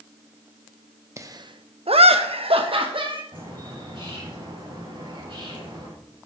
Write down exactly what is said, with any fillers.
(no speech)